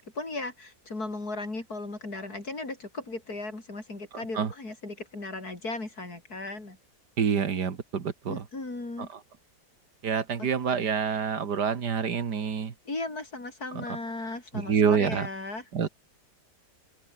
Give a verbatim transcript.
Meskipun ya cuma mengurangi volume kendaraan aja nih udah cukup gitu ya, masing-masing kita di Heeh. rumah hanya sedikit kendaraan aja misalnya kan. Nah, Iya iya, betul betul. mhm. Heeh. Ya, thank you ya, Mbak, Oke. ya, obrolannya hari ini. Iya Mas, sama-sama. Heeh. Thank Selamat you sore ya. ya. Yuk.